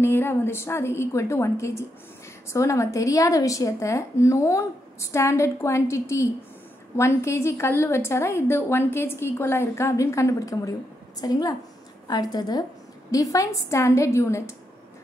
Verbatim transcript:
நேராக வந்துச்சுன்னா அது equal to one KG. So நம்ம தெரியாத விஷயத்த known standard quantity one KG கல் வச்சாதான் இது ஒன் கேஜிக்கு ஈக்குவலாக இருக்கா அப்படின்னு கண்டுபிடிக்க முடியும். சரிங்களா? அடுத்தது டிஃபைன் ஸ்டாண்டர்ட் யூனிட்.